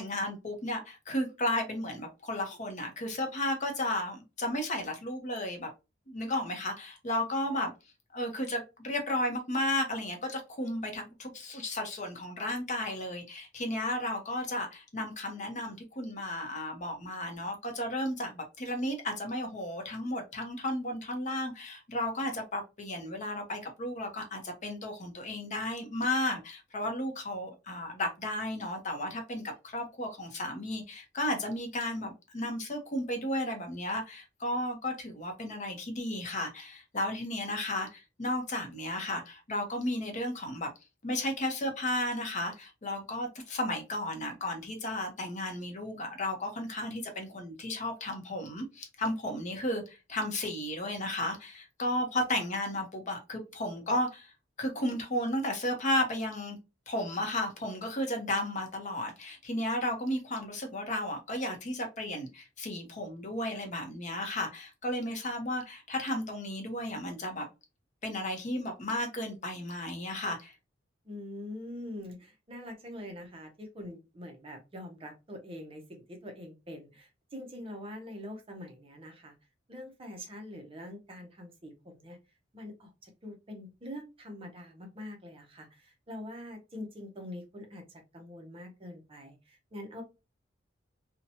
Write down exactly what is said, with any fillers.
งานปุ๊บเนี่ยคือกลายเป็นเหมือนแบบคนละคนน่ะคือเสื้อผ้าก็จะจะไม่ใส่รัดรูปเลยแบบนึกออกไหมคะแล้วก็แบบเออคือจะเรียบร้อยมากๆอะไรอย่างเงี้ยก็จะคุมไปทั้งทุกสุดสัดส่วนของร่างกายเลยทีเนี้ยเราก็จะนำคำแนะนำที่คุณมาอ่าบอกมาเนาะก็จะเริ่มจากแบบทีละนิดอาจจะไม่โอ้โฮทั้งหมดทั้งท่อนบนท่อนล่างเราก็อาจจะปรับเปลี่ยนเวลาเราไปกับลูกเราก็อาจจะเป็นตัวของตัวเองได้มากเพราะว่าลูกเขาอ่ารับได้เนาะแต่ว่าถ้าเป็นกับครอบครัวของสามีก็อาจจะมีการแบบนำเสื้อคลุมไปด้วยอะไรแบบเนี้ยก็ก็ถือว่าเป็นอะไรที่ดีค่ะ แล้วทีเนี้ยนะคะนอกจากเนี้ยค่ะเราก็มีในเรื่องของแบบไม่ใช่แค่เสื้อผ้านะคะแล้วก็สมัยก่อนน่ะก่อนที่จะแต่งงานมีลูกอะเราก็ค่อนข้างที่จะเป็นคนที่ชอบทำผมทำผมนี่คือทำสีด้วยนะคะก็พอแต่งงานมาปุ๊บอะคือผมก็คือคุมโทนตั้งแต่เสื้อผ้าไปยังผมอะค่ะผมก็คือจะดำมาตลอดทีเนี้ยเราก็มีความรู้สึกว่าเราอะก็อยากที่จะเปลี่ยนสีผมด้วยอะไรแบบเนี้ยค่ะ ก็เลยไม่ทราบว่าถ้าทำตรงนี้ด้วยอะมันจะแบบเป็นอะไรที่แบบมากเกินไปไหมอะค่ะอืมน่ารักจังเลยนะคะที่คุณเหมือนแบบยอมรับตัวเองในสิ่งที่ตัวเองเป็นจริงๆแล้วว่าในโลกสมัยเนี้ยนะคะเรื่องแฟชั่นหรือเรื่องการทำสีผมเนี่ยมันออกจะดูเป็นเรื่องธรรมดามากๆเลยอะค่ะเราว่าจริงๆตรงนี้คุณอาจจะกังวลมากเกินไปงั้นเอา